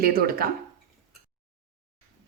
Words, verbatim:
ചെയ്ത് കൊടുക്കാം.